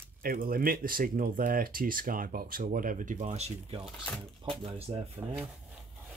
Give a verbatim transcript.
it will emit the signal there to your Skybox or whatever device you've got. So pop those there for now.